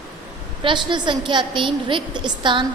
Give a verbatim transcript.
प्रश्न संख्या तीन, रिक्त स्थान